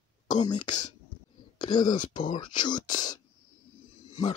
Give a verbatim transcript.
cómics creadas por Schutz.